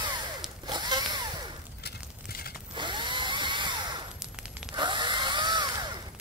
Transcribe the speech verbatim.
(no speech)